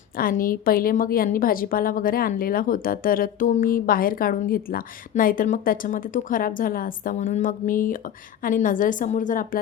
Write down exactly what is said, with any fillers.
आणि पहिले मग यांनी भाजीपाला वगैरे आणलेला होता, तर तो मी बाहेर काढून घेतला, नाहीतर मग त्याच्यामध्ये तो खराब झाला असता. म्हणून मग मी आणि नजरेसमोर जर आपल्याला